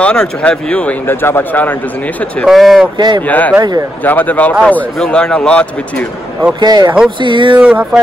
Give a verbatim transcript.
Honor to have you in the Java Challenges initiative. Oh, okay, my yeah. pleasure. Java developers Always. will learn a lot with you. Okay, I hope to see you, Rafael.